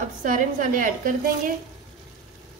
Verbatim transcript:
अब सारे मसाले ऐड कर देंगे।